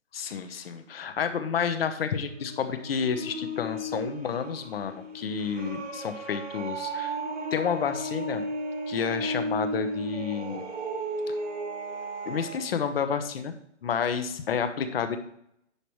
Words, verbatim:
Sim, sim. Aí, mais na frente a gente descobre que esses titãs são humanos, mano, que são feitos. Tem uma vacina que é chamada de. Eu me esqueci o nome da vacina, mas é aplicada.